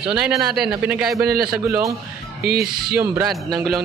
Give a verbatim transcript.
So, unahin na natin. Ang pinagkaiba nila sa gulong is yung brand ng gulong